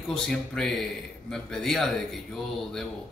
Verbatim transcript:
Siempre me pedía de que yo debo